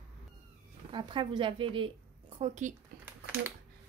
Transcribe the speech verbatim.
Après, vous avez les croquis